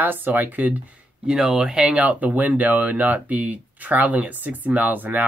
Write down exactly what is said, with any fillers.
so I could, you know, hang out the window and not be traveling at sixty miles an hour.